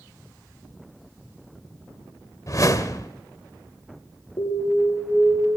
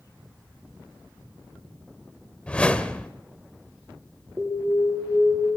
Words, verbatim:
(no speech)